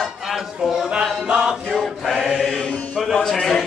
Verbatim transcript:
And for that laugh you'll pay for the change.